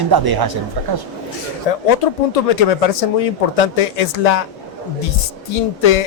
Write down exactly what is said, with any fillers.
deja de ser un fracaso. Eh, otro punto que me parece muy importante es la distinta